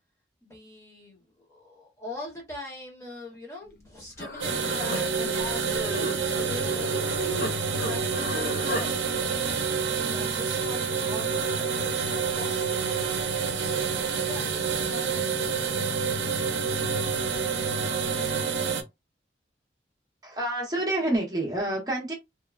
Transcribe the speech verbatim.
be all the time, uh, you know, stimulating us with adverts and trying to persuade us that this one is always the best and that is the best. So yeah, it's uh, Uh, so definitely, uh, content